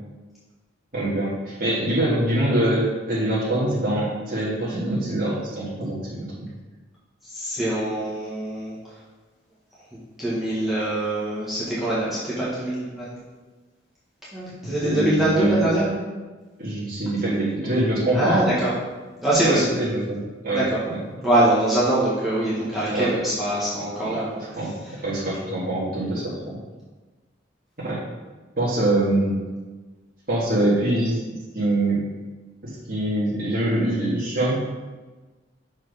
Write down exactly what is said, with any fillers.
Donc, bien. Mais du coup, du nom de ta vie dans trois ans, c'est dans, c'est l'année prochaine ou c'est dans, c'est dans trois ans, si je me trompe pas? C'est en deux mille. euh, C'était quand la dernière? C'était pas deux mille vingt. C'était deux mille vingt-deux la Euh, dernière? je, si je dis pas de bêtises. Peut-être que je me trompe. Ah, Non, d'accord. Ah, c'est ouais, possible. peut-être que je me trompe. Ouais, D'accord. ouais. Voilà, dans, dans un an, donc euh, oui, donc Harry Ouais, Kane sera, sera encore là. ouais. Ouais, c'est quand je pense encore en top de ça, je pense. Ouais. Je pense, euh, je pense, euh, et puis, ce qui, me- ce qui, je, je, je suis un